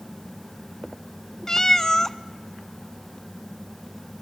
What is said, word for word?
(no speech)